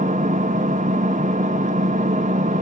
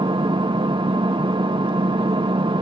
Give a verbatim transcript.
(no speech)